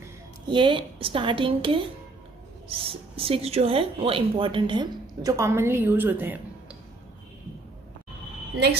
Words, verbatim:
ये स्टार्टिंग के सिक्स जो है वो इम्पॉर्टेंट है, जो कॉमनली यूज होते हैं। नेक्स्ट